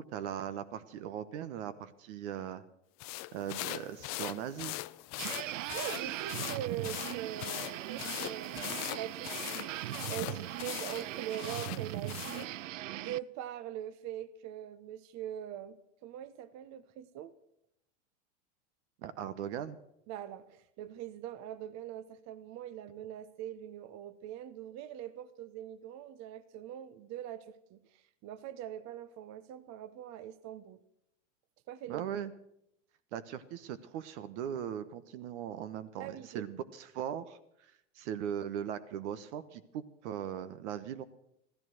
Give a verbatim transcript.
tu as la, la partie européenne et la partie euh, euh, de- c'est en Asie. Euh, c'est c'est- ça discute entre l'Europe et l'Asie, de par le fait que monsieur, euh, comment il s'appelle le président? Euh, Erdogan, Voilà, le président Erdogan, à un certain moment, il a menacé l'Union européenne d'ouvrir les portes aux émigrants directement de la Turquie. Mais en fait, j'avais pas l'information par rapport à Istanbul. J'ai pas fait le ouais, lien. ouais. La Turquie se trouve sur deux continents en même temps. Ah oui, C'est le c'est Bosphore, c'est le, le lac, le Bosphore, qui coupe euh, la ville.